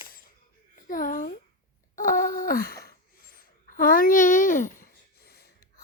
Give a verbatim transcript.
아, 아니